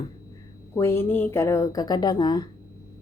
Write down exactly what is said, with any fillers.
kue ini kalau kadang-kadang ah